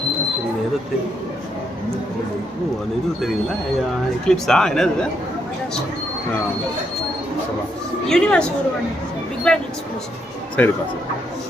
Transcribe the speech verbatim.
ஏதோ ஓ அது இது தெரியுதுல்ல எக்லிப்ஸா என்னது யூனிவர்ஸ் ஒரு பிக் பேங் எக்ஸ்ப்ளோஷன் சரிப்பா சார்